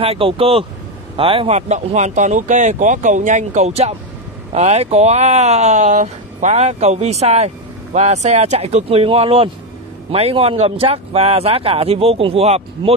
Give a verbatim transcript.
Hai cầu cơ đấy, hoạt động hoàn toàn ok, có cầu nhanh, cầu chậm đấy, có uh, khóa cầu vi sai và xe chạy cực kỳ ngon luôn. Máy ngon, gầm chắc và giá cả thì vô cùng phù hợp.